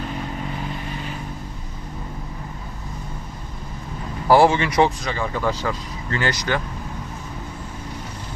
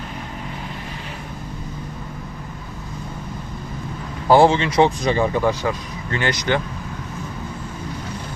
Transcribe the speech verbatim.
Hava bugün çok sıcak arkadaşlar. Güneşli.